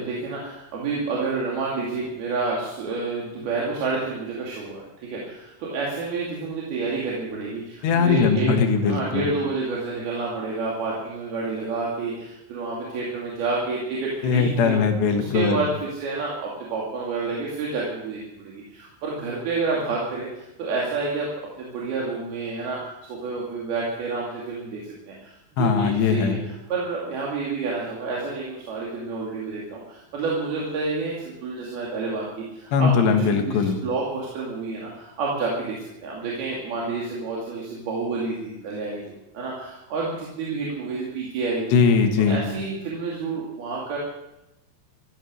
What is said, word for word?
देखिए ना, अभी अगर मान लीजिए मेरा स अ, दोपहर को साढ़े तीन बजे का शो है, ठीक है? तो ऐसे में देखिए मुझे तैयारी करनी पड़ेगी। तैयारी मुझे करनी एक पड़ेगी, हाँ, बिल्कुल। डेढ़ दो बजे घर से निकलना पड़ेगा, पार्किंग में गाड़ी लगा के, फिर वहाँ पे थिएटर में जाके टिकट खरीद थिएटर के, में, उसके बिल्कुल। बाद फिर से है ना अपने पॉपकॉर्न वगैरह लेके फिर जाके मूवी देखनी पड़ेगी। और घर पे अगर आप बात करें, तो ऐसा है कि आप अपने बढ़िया रूम में, है ना, सोफ़े-वोफ़े पे बैठ के आराम से फ़िल्म देख सकते हैं, जो कि हाँ, ये सही है। है। पर यहाँ पे ये भी कहना चाहूँगा, ऐसा नहीं है कि सारी फ़िल्में ऑलरेडी मैं देखता हूँ। मतलब मुझे लगता है ये संतुलन जैसे मैंने पहले बात की, आप संतुलन, कुछ भी बिल्कुल। कुछ ब्लॉकबस्टर मूवी है ना, आप जाके देख सकते हैं। आप देखें मान लीजिए जैसे बहुत सी जैसे बाहुबली थी पहले आई थी, है ना? और भी जितनी भी हिट मूवीज़ पीके आई थी, जी, तो जी। ऐसी फ़िल्में जो वहाँ का